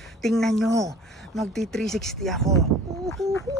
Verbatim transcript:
Tingnan nyo, magti three sixty ako. Uhuhu.